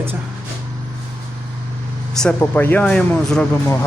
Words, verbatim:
Все попаяємо, зробимо